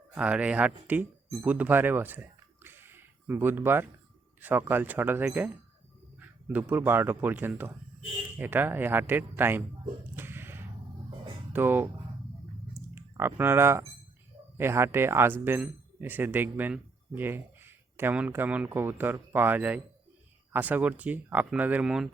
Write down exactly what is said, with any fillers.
আর এই হাটটি বুধবারে বসে, বুধবার সকাল ছটা থেকে দুপুর বারোটা পর্যন্ত, এটা এই হাটের টাইম। তো আপনারা এই হাটে আসবেন, এসে দেখবেন যে কেমন কেমন কবুতর পাওয়া যায়। আশা করছি আপনাদের মন